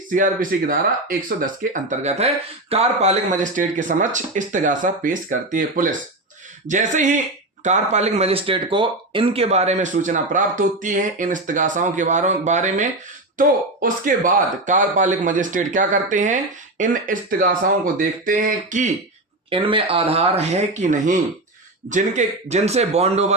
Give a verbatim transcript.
CrPC की धारा एक सौ दस के अंतर्गत है। कार्यपालिक मजिस्ट्रेट के समक्ष इस्तगासा पेश करती है पुलिस। जैसे ही कार्यपालिक मजिस्ट्रेट को इनके बारे में सूचना प्राप्त होती है, इन इस्तगासाओं के बारे में, तो उसके बाद कार्यपालिक मजिस्ट्रेट क्या करते हैं, इन इस्तगासाओं को देखते हैं कि इनमें आधार है कि नहीं। जिनके जिनसे बॉन्ड ओवर